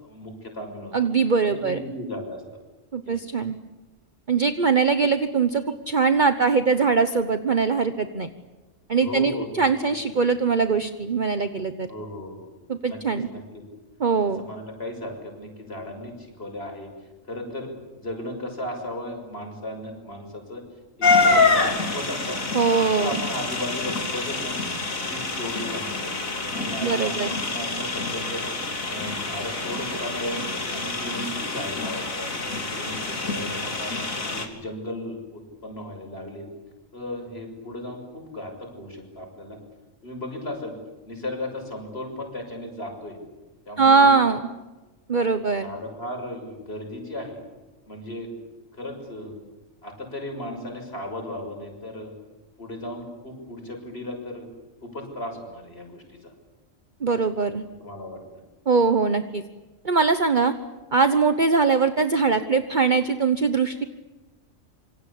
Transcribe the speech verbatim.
मुख्यतः मिळून. अगदी तर बरोबर. ही झाडं असतात. खूपच छान. म्हणजे एक म्हणायला गेलं, की तुमचं खूप छान नातं आहे त्या झाडासोबत म्हणायला हरकत नाही. आणि हो, त्याने खूप हो. छान-छान शिकवलं तुम्हाला गोष्टी म्हणायला गेलं तर. हो, हो, हो. खूपच छान. नक्कीच, नक्कीच. हो. असं म्हणायला काहीच हरकत नाही, की झाडांनीच शिकवलं आहे. खरं तर जगणं कसं असावं माणसानं माणसाचं हे झाडांनी शिकवत असतात. फक्त हो. आपण आजूबाजूला बघत नाही, हीच तेवढी गंमत आहे. आणि अशा बरोबर. पद्धतीने आपण सगळे अ, झाडं तोडत राहिल्याने जी रिस्क झालेली आहे, दिवसेंदिवस सगळीकडे आता जी जंगल उत्पन्न व्हायला लागलीत, तर हे पुढे जाऊन खूप घातक होऊ शकतं आपल्याला. तुम्ही बघितलं असाल निसर्गाचा समतोल पण त्याच्याने जातोय. त्यामुळे हां. बरोबर. झाडं फार गरजेची आहेत. म्हणजे खरंच अ, आता तरी माणसाने सावध व्हावं, नाहीतर पुढे जाऊन खूप पुढच्या पिढीला तर खूपच त्रास होणार आहे या गोष्टीचा, बरोबर. असं मला वाटतं. हो, हो. नक्कीच. तर मला सांगा, आज मोठे झाल्यावर त्या झाडाकडे पाहण्याची तुमची दृष्टी